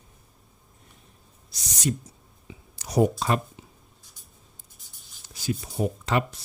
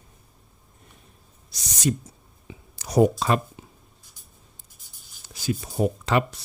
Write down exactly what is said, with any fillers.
สิบหกครับสิบหกทับ